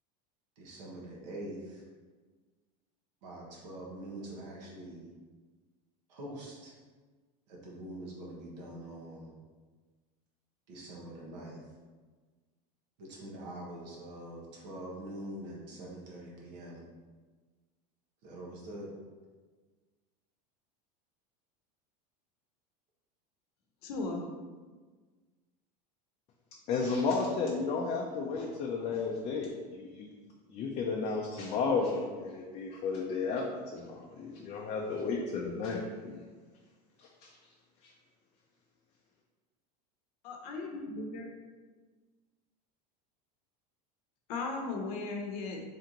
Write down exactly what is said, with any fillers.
December the eighth by twelve noon to actually post that the womb is going to be done on December the ninth between the hours of twelve noon and seven thirty p m Is that understood? Sure. And Zamal said you don't have to wait till the last day. You you, you can announce tomorrow and it be for the day after tomorrow. You, you don't have to wait till the night. Uh, I am aware. I'm aware, yet